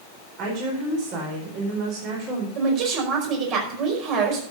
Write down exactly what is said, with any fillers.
I drew him aside in the most natural... The magician wants me to get three hairs